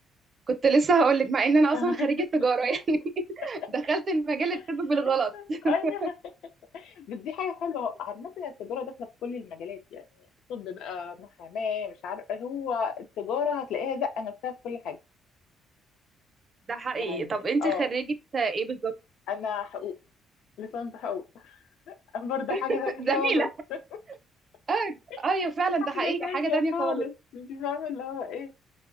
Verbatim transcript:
كنت لسه هقول لك، مع ان انا اصلا خريجه تجاره يعني دخلت المجال الطب بالغلط. ايوه. بس دي حاجه حلوه عامه، التجاره داخله في كل المجالات يعني. طب بقى، محاماه، مش عارف، هو التجاره هتلاقيها زقه نفسها في كل حاجه. ده حقيقي. طب يعني انت اه خريجه ايه بالظبط؟ انا حقوق، لسان حقوق. برضه حاجه تانية زميله. خالص. اه ايوه فعلا، ده حاجه حقيقي، حاجه تانية تانية خالص. خالص، انت فاهمه اللي هو ايه.